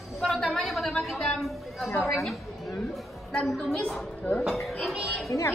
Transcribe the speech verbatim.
Kalau utamanya pada kita gorengnya hmm. dan tumis. Huh? Ini ini